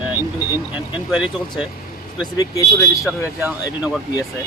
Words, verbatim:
Enquiry চলছে, specific কেসও register হয়েছে এডিনগর পিএসএ।